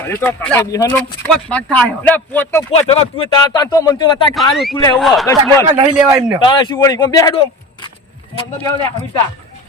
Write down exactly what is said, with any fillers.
અરે તો કાકા બિહાનો પોત પાક થાય લે પોત તો પોત જવા તું તા તા તો મન તો તા ખાવાનું તું લે ઓ દસ મન નહીં લેવા એમને તા શું વળી કોણ બેહડો મન તો બેહો લે અમિતા